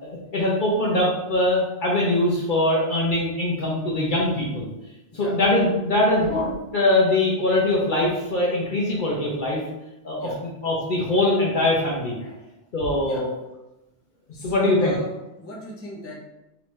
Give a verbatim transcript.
It has opened up uh, avenues for earning income to the young people. So Yeah. that is that has brought uh, the quality of life, uh, increase the quality of life uh, of Yeah. the, of the whole entire family. Yeah. So, so what do you think? So what do you think that